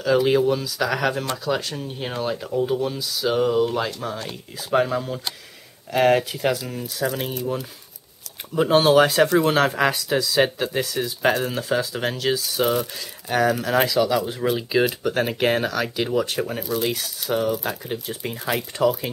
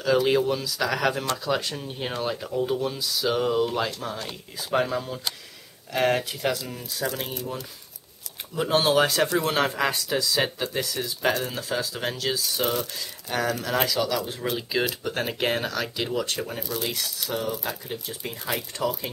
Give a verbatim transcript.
earlier ones that I have in my collection, you know, like the older ones, so like my Spider-Man one, uh, two thousand seven one. But nonetheless, everyone I've asked has said that this is better than the first Avengers, so, um, and I thought that was really good, but then again, I did watch it when it released, so that could have just been hype talking.